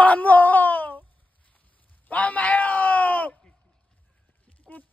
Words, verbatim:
Vamos! Vamos!